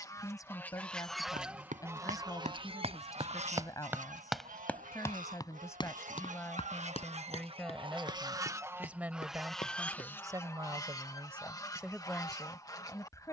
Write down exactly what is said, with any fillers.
Kingston photographed the party, and Griswold repeated his description of the outlaws. Couriers had been dispatched to Ely, Hamilton, Eureka, and other camps, whose men were bound for Hunter, seven miles over the mesa. They had landed there, and the